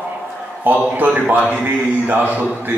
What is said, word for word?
অন্তরে বাহিরে এই দাসত্বে